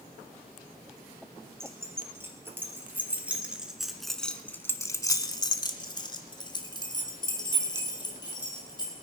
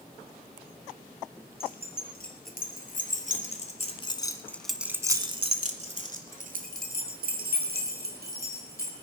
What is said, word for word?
(no speech)